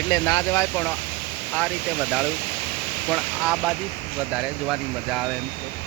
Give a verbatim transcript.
એટલે ના જવાય, પણ આ રીતે વધારું પણ આ બાજુ વધારે જોવાની મજા આવે એમ છે.